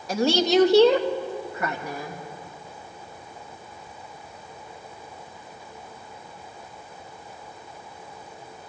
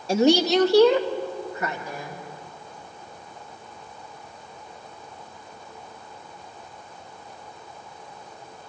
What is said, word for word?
"And leave you here?" cried Nan.